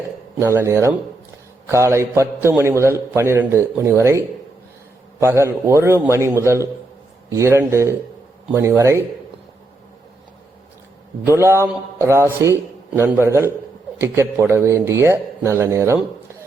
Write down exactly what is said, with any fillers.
நல்ல நேரம் காலை பத்து மணி முதல் பனிரெண்டு மணி வரை, பகல் ஒரு மணி முதல் இரண்டு மணி வரை. துலாம் ராசி நண்பர்கள் டிக்கெட் போட வேண்டிய நல்ல நேரம்